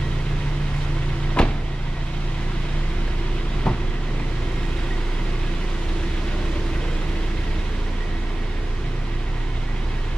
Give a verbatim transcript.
(no speech)